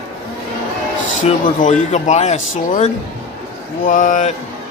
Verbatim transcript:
Super cool. You can buy a sword? What?